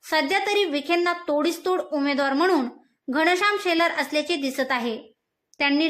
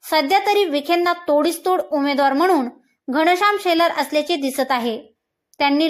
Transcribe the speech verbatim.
सध्या तरी विखेंना तोडीस तोड उमेदवार म्हणून घनश्याम शेलार असल्याचे दिसत आहे. त्यांनी